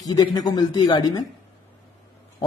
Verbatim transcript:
की देखने को मिलती है गाड़ी में।